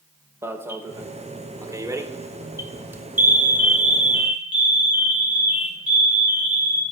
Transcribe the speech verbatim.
Well, it's all good then. Okay, you ready?